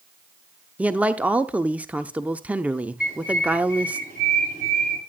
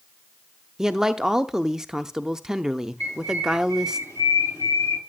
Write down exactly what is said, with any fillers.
He had liked all police constables tenderly, with a guileless